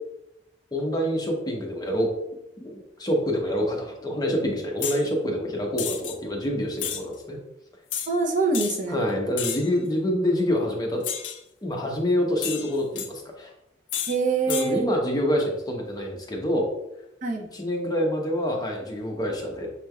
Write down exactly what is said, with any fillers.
オンラインショッピングでもやろう、ショップでもやろうかと、オンラインショッピングしない、オンラインショップでも開こうかと思って今準備をしているところなんですね。ああ、そうなんですね。はい、だから自分で事業を始めた、今始めようとしているところって言いますか。へえ。今は事業会社に勤めてないんですけど、はい、いちねんぐらいまでは、はい、事業会社で